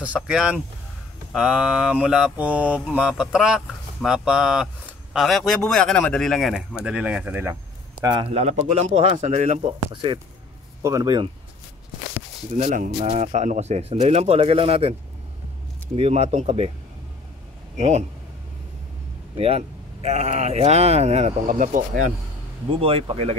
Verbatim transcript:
sasakyan. Uh, mula po mapa truck, mapa ah, kaya Kuya Buboy, akin na madali lang yan eh. Madali lang yan, sandali lang. Ah, lalapag ko lang po ha, sandali lang po. Kasi, oh, ano ba yun? Ito na lang, nakaano kasi. Sandali lang po, lagay lang natin. Hindi yung matungkab eh. Yun. Ayan. Ah, ayan, ayan, natungkab na po. Ayan. Buboy, pakilagay.